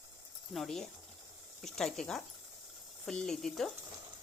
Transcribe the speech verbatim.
ನೋಡಿ ಇಷ್ಟಾಯ್ತು. ಈಗ ಫುಲ್ ಇದ್ದಿದ್ದು